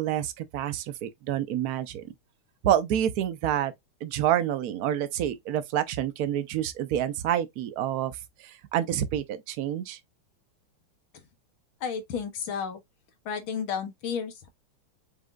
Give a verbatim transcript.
less catastrophic than imagined. Well, do you think that journaling or let's say reflection can reduce the anxiety of anticipated change? I think so. Writing down fears